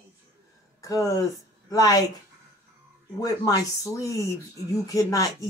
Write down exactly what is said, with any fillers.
Because, like, with my sleeves, you cannot